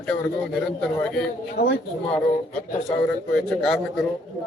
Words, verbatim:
ಇಲ್ಲಿವರೆಗೂ ನಿರಂತರವಾಗಿ ಸುಮಾರು ಹತ್ತು ಸಾವಿರಕ್ಕೂ ಹೆಚ್ಚು ಕಾರ್ಮಿಕರು